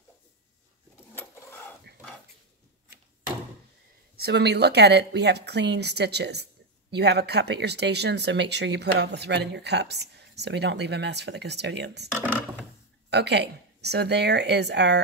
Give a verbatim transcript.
So when we look at it, we have clean stitches. You have a cup at your station, so make sure you put all the thread in your cups so we don't leave a mess for the custodians. Okay, so there is our